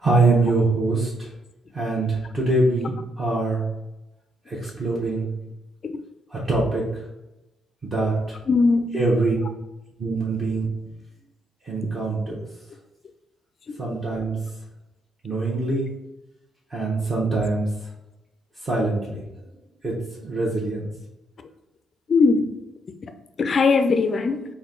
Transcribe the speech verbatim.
I am your host, and today we are exploring a topic that Mm, every human being encounters, sometimes knowingly and sometimes silently. It's resilience. hmm. Hi everyone.